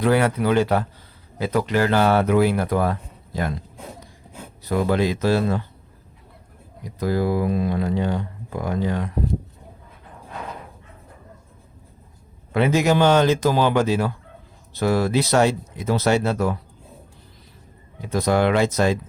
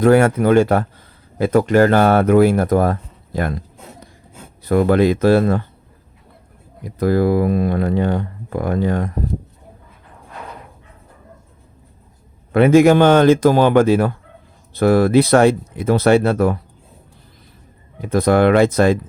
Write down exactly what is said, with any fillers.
Drawing natin ulit ha. Ito clear na drawing na to ha. Yan. So bali ito yan no. Ito yung ano niya, paa niya. Para hindi ka malito mga buddy no. So this side, itong side na to. Ito sa right side,